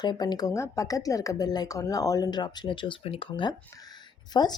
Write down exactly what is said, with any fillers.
Subscribe பண்ணிக்கோங்க. பக்கத்தில் இருக்க பெல் ஐக்கானில் ஆல்ன்ற ஆப்ஷனை சூஸ் பண்ணிக்கோங்க. ஃபர்ஸ்ட்